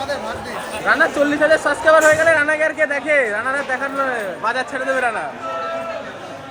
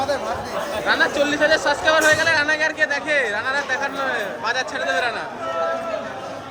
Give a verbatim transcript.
রানা চল্লিশ হাজার সাবস্ক্রাইবার হয়ে গেলে রানাকে আর কে দেখে? রানারা দেখানো বাজার ছেড়ে দেবে রানা।